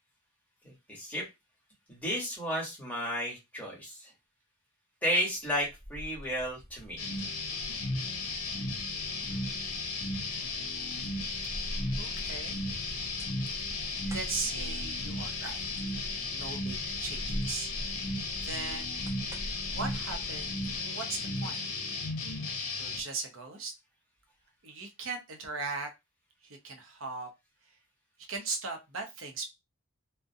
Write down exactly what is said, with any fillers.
Take this sip. This was my choice. Tastes like free will to me. Okay. Let's say you are right. No big changes. Then what happened? What's the point? You're just a ghost? You can't interact, you can hop, you can stop bad things.